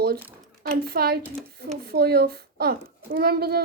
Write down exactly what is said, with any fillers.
and fight for, for your... Oh, remember the